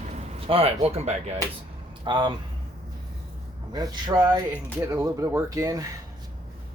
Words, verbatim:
Alright, welcome back, guys. Um, I'm going to try and get a little bit of work in